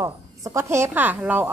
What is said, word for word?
สกอตเทปค่ะเรา